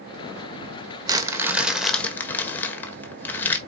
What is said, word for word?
(no speech)